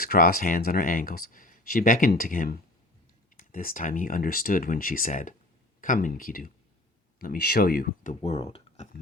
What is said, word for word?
crossed hands on her ankles. She beckoned to him. This time he understood when she said, "Come, Enkidu. Let me show you the world of